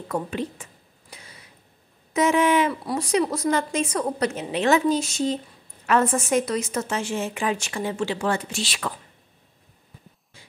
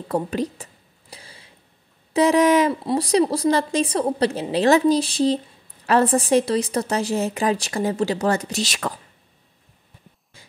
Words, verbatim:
Complete, které musím uznat, nejsou úplně nejlevnější, ale zase je to jistota, že králíčka nebude bolet bříško.